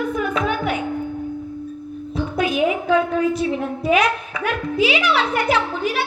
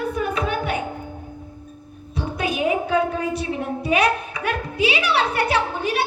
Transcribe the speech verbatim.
फक्त एक कळकळीची विनंती आहे, जर तीन वर्षाच्या मुलीला